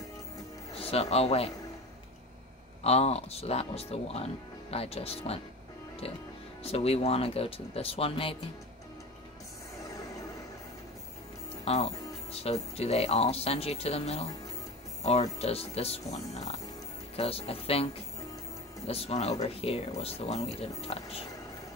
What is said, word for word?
So, oh wait. Oh, so that was the one I just went to. So we want to go to this one, maybe? Oh, so do they all send you to the middle? Or does this one not? Because I think this one over here was the one we didn't touch.